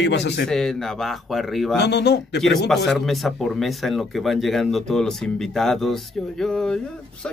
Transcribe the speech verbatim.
¿Qué vas a hacer? Dicen abajo, arriba. No, no, no. Te ¿Quieres pasar esto? mesa por mesa en lo que van llegando todos los invitados? Yo, yo, yo soy